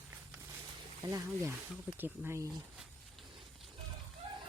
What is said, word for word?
แล้วเขาอยากเขาก็ไปเก็บใหม่